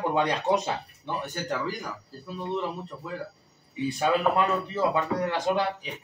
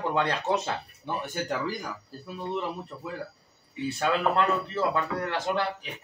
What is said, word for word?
por varias cosas. No, ese te arruina. Esto no dura mucho afuera. Y sabes lo malo, tío, aparte de las horas, es